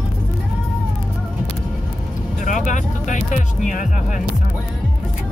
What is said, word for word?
Droga tutaj też nie zachęca.